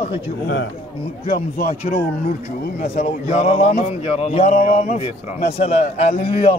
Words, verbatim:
Axı ki, o müzakirə olunur ki, məsələ yaralanan, yaralanan məsələ əlillik